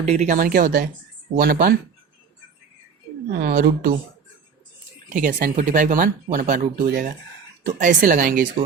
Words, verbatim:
Degree का मान क्या होता है वन अपान रूट टू, ठीक है। साइन फोर्टी फाइव का मान वन अपान रूट टू हो जाएगा। तो ऐसे लगाएंगे इसको।